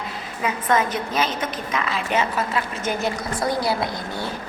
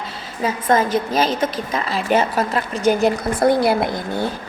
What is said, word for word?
Nah, selanjutnya itu kita ada kontrak perjanjian konseling ya Mbak Yani.